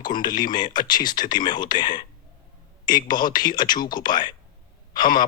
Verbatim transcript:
कुंडली में अच्छी स्थिति में होते हैं। एक बहुत ही अचूक उपाय हम आप